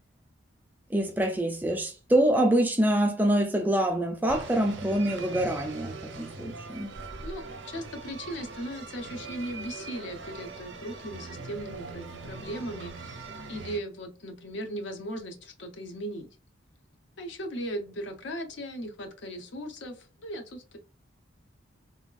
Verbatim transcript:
Из профессии. Что обычно становится главным фактором, кроме выгорания в таком случае? Ну, часто причиной становится ощущение бессилия перед э, крупными системными про- проблемами или вот, например, невозможность что-то изменить. А еще влияют бюрократия, нехватка ресурсов, ну и отсутствие